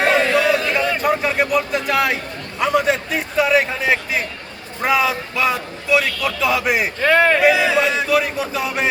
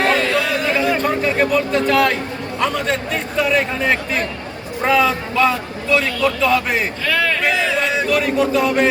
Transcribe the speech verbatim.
সরকারকে বলতে চাই, আমাদের তিস্তার এখানে একটি প্রাণ তৈরি করতে হবে, তৈরি করতে হবে।